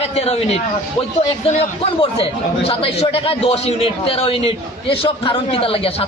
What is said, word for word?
তেরো ইউনিট ওই তো একজনে কখন পড়ছে সাতাইশশো টাকায় দশ ইউনিট তেরো ইউনিট এসব কারণ কি তার লাগিয়া